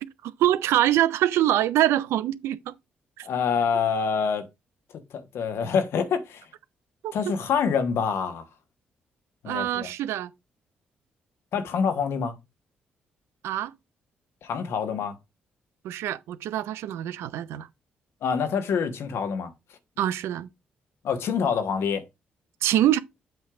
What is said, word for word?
我查一下，它是哪一代的皇帝啊？呃，他他的他是汉人吧？应该呃，是。是的。他是唐朝皇帝吗？啊，唐朝的吗？不是，我知道他是哪个朝代的了。啊，那他是清朝的吗？啊，是的。哦，清朝的皇帝。秦朝。